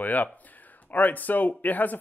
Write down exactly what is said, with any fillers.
Yeah. All right, so it has a